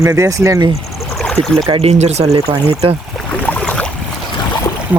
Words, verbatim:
नदी असल्याने तिथलं काय डेंजर चाललंय पाणी इथं.